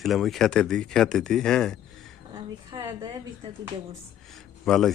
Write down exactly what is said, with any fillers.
ছিলাম ওই খেতে দিই খেতে দিই হ্যাঁ আমি খাওয়া দাওয়া বিছনা তুলে বসছি ভালো।